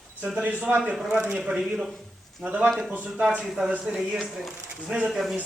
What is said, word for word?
централізувати проведення перевірок, надавати консультації та вести реєстри, знизити адміністративні